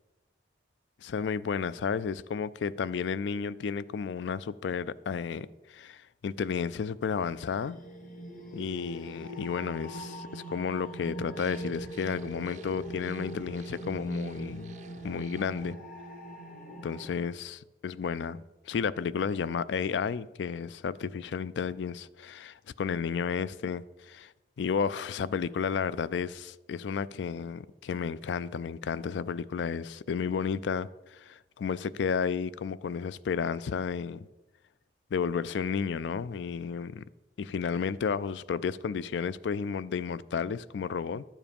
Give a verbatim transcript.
Esa es muy buena, ¿sabes? Es como que también el niño tiene como una super eh, inteligencia súper avanzada y, y bueno, es, es como lo que trata de decir, es que en algún momento tienen una inteligencia como muy, muy grande. Entonces, es buena. Sí, la película se llama A I, que es Artificial Intelligence. Es con el niño este. Y uf, esa película la verdad es, es una que, que me encanta, me encanta esa película, es, es muy bonita, como él se queda ahí como con esa esperanza de, de volverse un niño, ¿no? Y, y finalmente bajo sus propias condiciones pues inmor- de inmortales como robot,